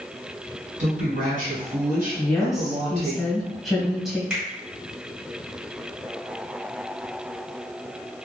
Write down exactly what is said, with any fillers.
Don't be rash or foolish. Yes, the law he take... said, gently take